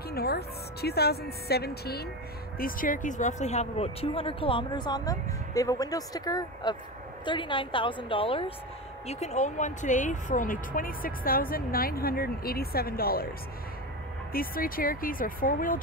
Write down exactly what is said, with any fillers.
Cherokee Norths two thousand seventeen. These Cherokees roughly have about two hundred kilometers on them. They have a window sticker of thirty-nine thousand dollars. You can own one today for only twenty-six thousand nine hundred eighty-seven dollars. These three Cherokees are four-wheel